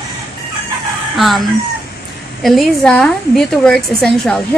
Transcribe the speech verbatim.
Um, Eliza, Beauty Works Essential.